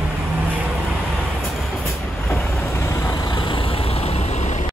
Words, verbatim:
(no speech)